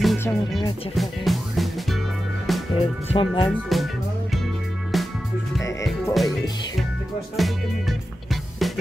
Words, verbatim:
Iniziamo ragazzi a fare eh, il suono e poi